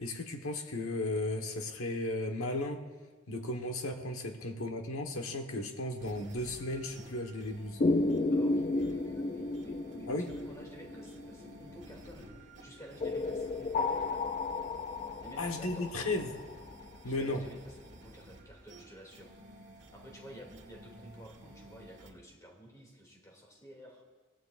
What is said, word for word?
Est-ce que tu penses que euh, ça serait euh, malin de commencer à prendre cette compo maintenant, sachant que je pense dans deux semaines, je suis plus H D V douze. Ah bah oui. Ah oui? Tu peux prendre H D V treize, c'est une compo Carter jusqu'à H D V treize. H D V treize? Mais non. Carter, je te l'assure. Après, tu vois, il y a, y a d'autres compos à prendre, tu vois, il y a comme le Super Bullies, le Super Sorcière.